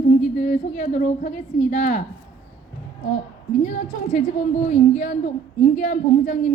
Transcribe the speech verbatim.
동기들 소개하도록 하겠습니다. 어, 민주노총 제지본부 임기한, 임기한 본부장님